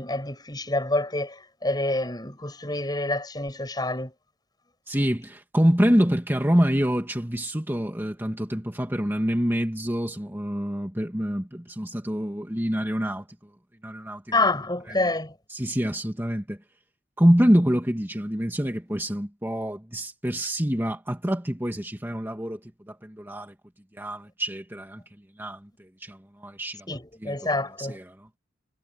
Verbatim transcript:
è difficile a volte re- costruire relazioni sociali. Sì, comprendo perché a Roma io ci ho vissuto eh, tanto tempo fa, per un anno e mezzo, sono, eh, per- eh, per- sono stato lì in aeronautico, in aeronautica per Ah, tre ok. anni. Sì, sì, assolutamente. Comprendo quello che dici, è una dimensione che può essere un po' dispersiva, a tratti poi se ci fai un lavoro tipo da pendolare quotidiano, eccetera, è anche alienante, diciamo, no? Esci la Sì, mattina e torni la esatto. sera, no?